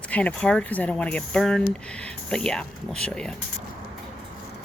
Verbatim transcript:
It's kind of hard because I don't want to get burned, but yeah, we'll show you.